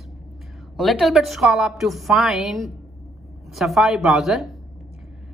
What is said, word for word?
A little bit scroll up to find Safari browser.